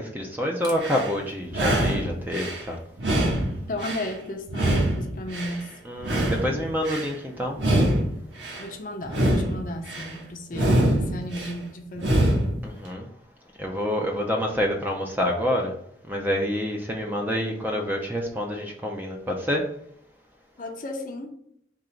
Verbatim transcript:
inscrições ou acabou de, de abrir, já teve e tal? Estão abertas para meninas. Hum, depois me manda o link então. Vou te mandar, vou te mandar sim, para você se anime de fazer. Uhum. Eu vou, eu vou dar uma saída para almoçar agora, mas aí você me manda e quando eu ver eu te respondo, a gente combina. Pode ser? Pode ser sim.